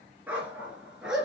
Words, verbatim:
(no speech)